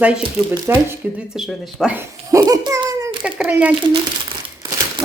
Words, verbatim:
Зайчик любить зайчики, дивіться, що я знайшла. Така кролятина.